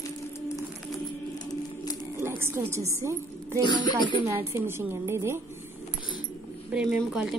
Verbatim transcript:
Next వచ్చేసి premium quality matte finishing అండి. ఇది ప్రీమియం క్వాలిటీ